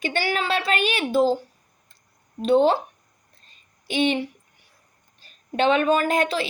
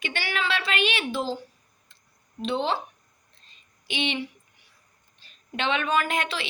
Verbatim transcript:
कितने नंबर पर ये दो दो इन डबल बॉन्ड है तो